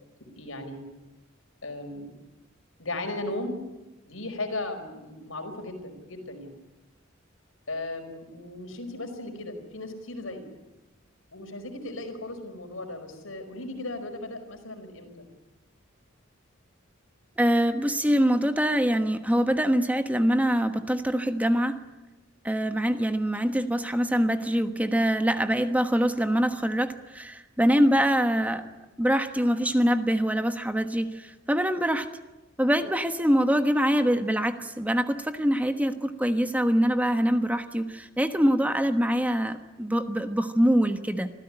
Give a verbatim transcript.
يعني آم، جعانه انام دي حاجه معروفه جدا جدا يعني. آم، مش انتي بس اللي كده، في ناس كتير زيك، ومش عايزاكي تقلقي خالص من الموضوع ده. بس قولي لي كده، ده ده بدأ مثلا من امتى؟ آآ بُصّي، الموضوع ده يعني هو بدأ من ساعة لمّا أنا بطّلت أروح الجامعة. آآ مع إن يعني ما عِنتش باصحى مثلًا بدري وكده، لأ بقيت بقى خلاص لمّا أنا اتخرّجت بانام بقى براحتي وما فيش منبه ولا باصحى بدري، فبانام براحتي. فبقيت باحس إن الموضوع جِه معايا ب بالعكس، بقى أنا كنت فاكرة إن حياتي هتكون كويسة وإن أنا بقى هانام براحتي، لقيت الموضوع قَلَب معايا ب ب بخمول كده.